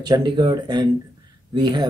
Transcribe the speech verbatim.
Chandigarh, and we have